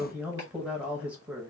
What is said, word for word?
So he almost pulled out all his fur.